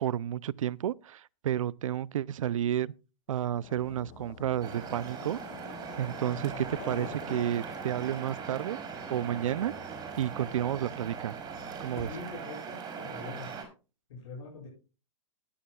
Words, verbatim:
por mucho tiempo, pero tengo que salir a hacer unas compras de pánico. Entonces, ¿qué te parece que te hable más tarde o mañana y continuamos la plática? ¿Cómo ves? Sin problema contigo.